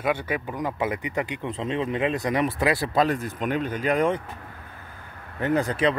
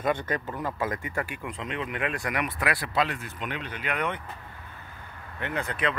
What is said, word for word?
Dejarse caer por una paletita aquí con sus amigos. Mirá, les tenemos trece pales disponibles el día de hoy. Vénganse aquí a